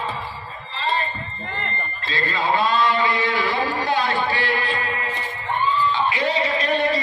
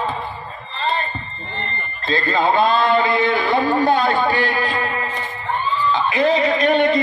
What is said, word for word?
देखना होगा और ये लंबा स्पीड एक अकेले की